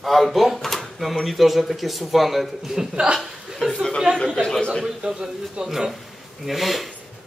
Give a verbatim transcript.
Albo na monitorze takie suwane. Takie... Ja tutaj na monitorze. No. Nie no,